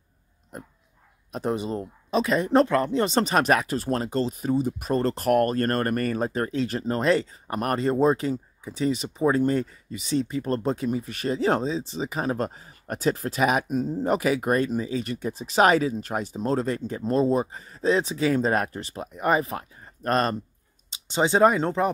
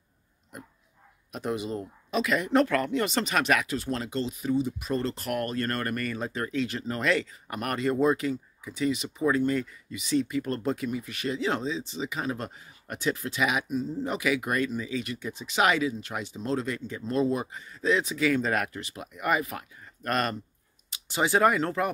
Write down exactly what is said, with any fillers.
I, I thought it was a little, okay, no problem. You know, sometimes actors want to go through the protocol, you know what I mean? Let their agent know, hey, I'm out here working, continue supporting me. You see people are booking me for shit. You know, it's a kind of a, a tit for tat, and okay, great. And the agent gets excited and tries to motivate and get more work. It's a game that actors play. All right, fine. Um, so I said, all right, no problem.